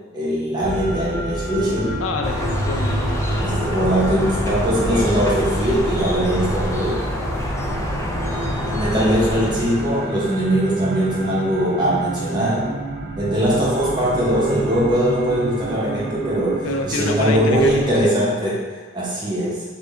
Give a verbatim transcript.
El área de expresión. Ah, de expresión. Como los campos de filosofía y ahora de literatura. Metal Gear Solid cinco, los enemigos también son algo a mencionar. En The Last of Us parte dos, el juego puede, no puede gustar a la gente, pero, pero es algo muy interesante. Así es.